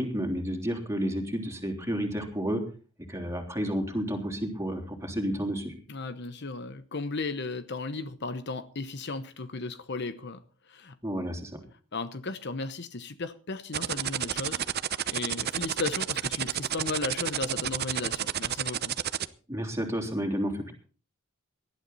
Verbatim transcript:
mais de se dire que les études, c'est prioritaire pour eux et qu'après ils auront tout le temps possible pour, heu, pour passer du temps dessus. Ouais, bien sûr, heu, combler le temps libre par du temps efficient plutôt que de scroller, quoi. Voilà, c'est ça. Bah, en tout cas, je te remercie, c'était super pertinent ta vision des choses et félicitations parce que tu maîtrises pas mal la chose grâce à ton organisation. Merci beaucoup. Merci à toi, ça m'a également fait pl